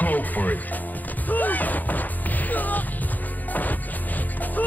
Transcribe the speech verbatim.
Go for it.